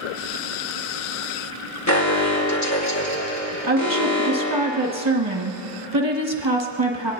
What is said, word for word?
I wish I could describe that sermon, but it is past my power.